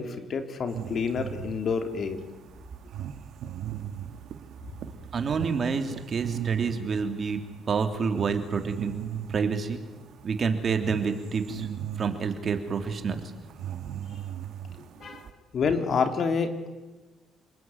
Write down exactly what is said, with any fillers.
benefited from cleaner indoor air. Anonymized case studies will be powerful while protecting privacy. We can pair them with tips from healthcare professionals. When organi-